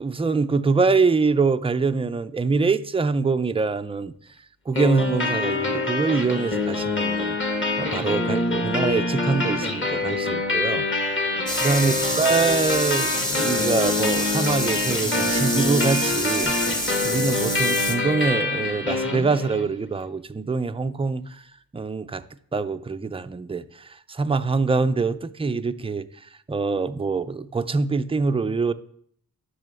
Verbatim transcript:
우선 그 두바이로 가려면은 에미레이트 항공이라는 국영 항공사가 있는데 그걸 이용해서 가시면 바로 갈, 우리나라에 직항도 있으니까 갈 수 있고요. 그다음에 두바이가 뭐 사막에 세워진 신기루 같이 우리는 보통 중동의 라스베가스라 그러기도 하고 중동의 홍콩 음, 같다고 그러기도 하는데 사막 한가운데 어떻게 이렇게 어 뭐 고층 빌딩으로 이루